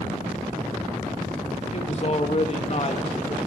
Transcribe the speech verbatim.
It was already night.